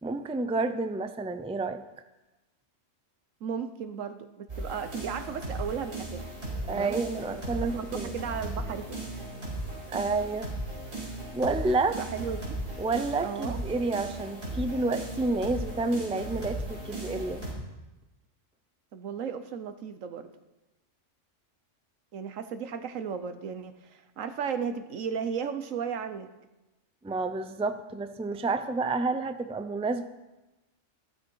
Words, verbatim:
ممكن جاردن مثلا، ايه رايك؟ ممكن برضو، بس تبقى تبقي عارفه بس اولها من اخرها، ايوه نبقى نتكلم مفتوحه كتير. كده على البحر كده. ايوه ولا تبقى حلوه دي. ولا اه كيدز اريا، عشان في دلوقتي ناس بتعمل عيد ميلاد في الكيدز اريا. طب والله اوبشن لطيف ده برضو، يعني حاسه دي حاجه حلوه برضو، يعني عارفه يعني هتبقي لاهياهم شويه عنك. ما بالظبط، بس مش عارفة بقى هل هتبقى مناسبة